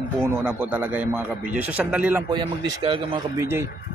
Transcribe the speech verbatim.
puno na po talaga yung mga ka-B J. So sandali lang po yan mag-discard mga ka-B J.